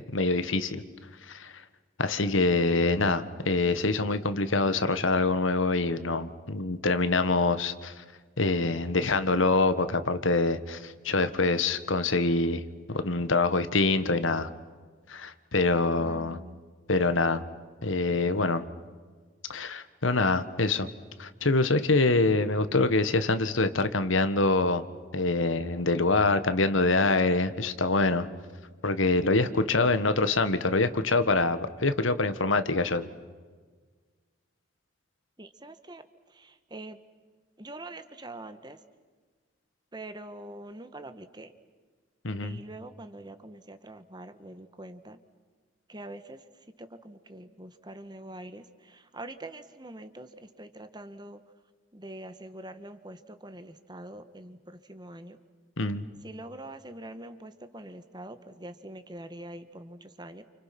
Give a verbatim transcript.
medio difícil. Así que nada, eh, se hizo muy complicado desarrollar algo nuevo y no terminamos eh, dejándolo porque aparte yo después conseguí un trabajo distinto y nada. Pero, pero nada, eh, bueno, pero nada, eso. Che, pero sabes que me gustó lo que decías antes, esto de estar cambiando eh, de lugar, cambiando de aire, eso está bueno. Porque lo había escuchado en otros ámbitos, lo había escuchado para, lo había escuchado para informática yo. Sí, ¿sabes qué? Eh, yo lo había escuchado antes, pero nunca lo apliqué. Ujú. Y luego cuando ya comencé a trabajar me di cuenta que a veces sí toca como que buscar un nuevo aires. Ahorita en estos momentos estoy tratando de asegurarme un puesto con el Estado el próximo año. Mm. Si logro asegurarme un puesto con el Estado, pues ya sí me quedaría ahí por muchos años.